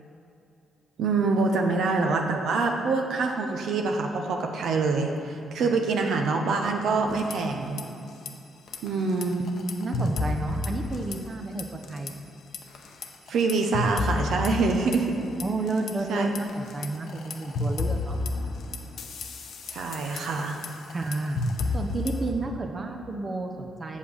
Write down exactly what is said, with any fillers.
อืมโบจำไม่ได้แล้วอะแต่ว่าพวกค่าครองชีพอะค่ะพอๆกับไทยเลยคือไปกินอาหารนอกบ้านก็ไม่แพงอืมน่าสนใจเนาะอันนี้ฟรีวีซ่าไหมเอ่ยคนไทยฟรีวีซ่าค่ะใช่ โอ้เลิศเลิศใช่เลิศน่าสนใจมากเป็นอีกหนึ่งตัวเลือกเนาะใช่ค่ะค่ะส่วนฟิลิปปินส์ถ้าเกิดว่าคุณโบสนใจ